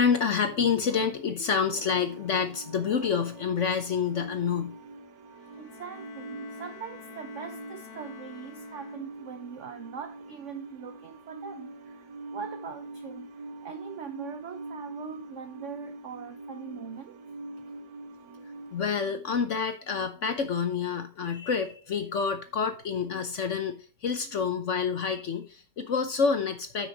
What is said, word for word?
And a happy incident, it sounds like that's the beauty of embracing the unknown. Exactly. Sometimes the best discoveries happen when you are not even looking for them. What about you? Any memorable travel blunder or funny moment? Well, on that uh, Patagonia uh, trip, we got caught in a sudden hailstorm while hiking. It was so unexpected